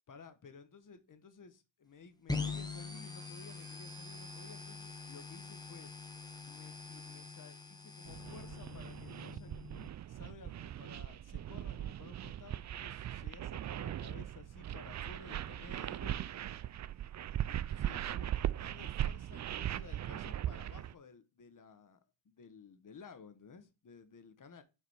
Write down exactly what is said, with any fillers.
Pará, pero entonces, entonces me, me quería salir y no podía, me quería salir y no podía. Entonces lo que hice fue, me, me sal, hice como fuerza para que vayan, salgan, para, se corran para un costado, y llegué a sacar la cabeza así para afuera y entonces fuerza y del piso para abajo del, de la, del, del lago, ¿entendés? De, del canal.